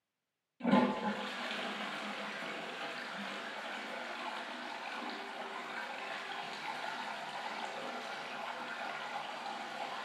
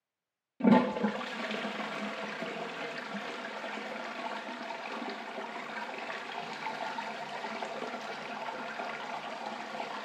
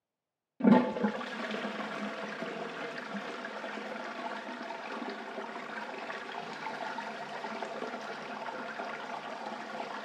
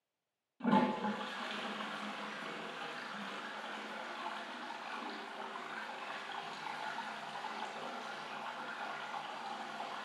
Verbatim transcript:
(no speech)